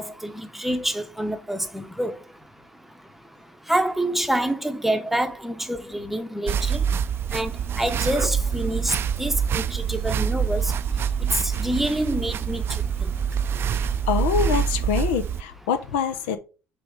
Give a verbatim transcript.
of the literature on a personal growth. Have been trying to get back into reading lately, and I just finished this incredible novels. It's really made me to think. Oh, that's great. What was it?